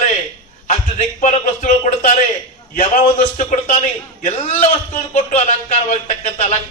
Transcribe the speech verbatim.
ಅಷ್ಟು ದಿಕ್ಪಾಲಕ ವಸ್ತುಗಳು ಕೊಡ್ತಾರೆ, ಯಮ ಒಂದು ವಸ್ತು ಕೊಡ್ತಾನೆ, ಎಲ್ಲ ವಸ್ತುಗಳನ್ನು ಕೊಟ್ಟು ಅಲಂಕಾರವಾಗಿರ್ತಕ್ಕಂಥ ಅಲಂಕಾರ